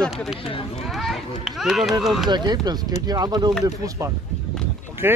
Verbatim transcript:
Es geht doch nicht ums Ergebnis, es geht hier einfach nur um den Fußball. Okay?